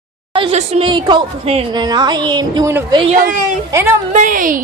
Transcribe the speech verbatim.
It's just me, Colton, and I am doing a video in a maze.